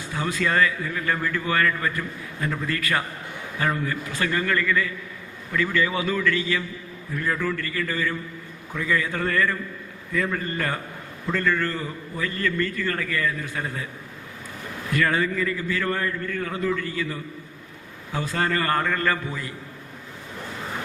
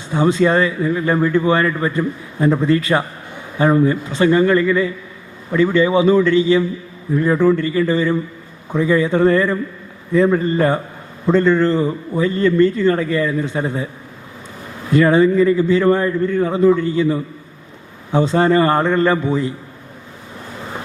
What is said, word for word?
താമസിയാതെ നിങ്ങളെല്ലാം വീട്ടിൽ പോകാനായിട്ട് പറ്റും എൻ്റെ പ്രതീക്ഷ. കാരണം പ്രസംഗങ്ങളിങ്ങനെ പടിപടിയായി വന്നുകൊണ്ടിരിക്കുകയും നിങ്ങൾ കേട്ടുകൊണ്ടിരിക്കേണ്ടി വരും. കുറേ കഴിയും എത്ര നേരം ചെയ്യാൻ പറ്റില്ല. ഉടലൊരു വലിയ മീറ്റിംഗ് നടക്കുകയായിരുന്നൊരു സ്ഥലത്ത്. ഇനിയാണ് അതിങ്ങനെ ഗംഭീരമായിട്ട് മീറ്റിംഗ് നടന്നുകൊണ്ടിരിക്കുന്നു. അവസാനം ആളുകളെല്ലാം പോയി.